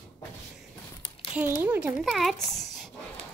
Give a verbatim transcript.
Okay, we're done with that.